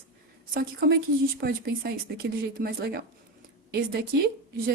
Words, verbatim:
Só que como é que a gente pode pensar isso daquele jeito mais legal? Esse daqui já